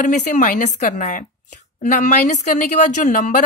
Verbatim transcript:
में से माइनस करना है। माइनस करने के बाद जो नंबर